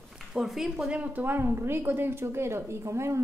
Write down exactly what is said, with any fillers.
Por fin podemos tomar un rico tenchoquero y comer un